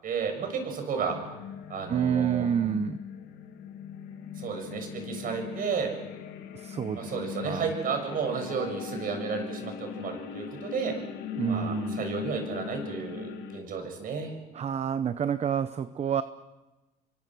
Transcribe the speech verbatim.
で、ま、結構そこが、あうーのん。そうですね、指摘されて、ま、そうですそうですよね、入っか。た後も同じようにすぐ辞められてしまっては困るっていうことで、うーまあ、採用ん。には至らないという現状ですね。はあ、なかなかそこは